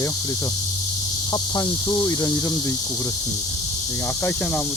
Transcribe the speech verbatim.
그래서 합판수 이런 이름도 있고 그렇습니다. 여기 아카시아 나무도